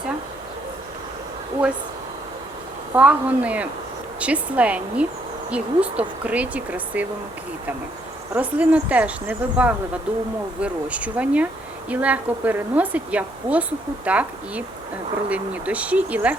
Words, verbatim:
Ось пагони численні і густо вкриті красивими квітами. Рослина теж невибаглива до умов вирощування і легко переносить як посуху, так і проливні дощі, і легко